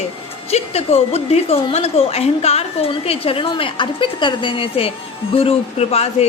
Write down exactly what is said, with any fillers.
चित्त को, बुद्धि को, मन को, अहंकार को उनके चरणों में अर्पित कर देने से गुरु कृपा से